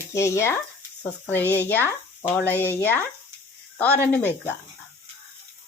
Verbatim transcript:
ചെയ്യുക, സബ്സ്ക്രൈബ് ചെയ്യുക, ഫോളോ ചെയ്യുക, തോരനും വെക്കുക.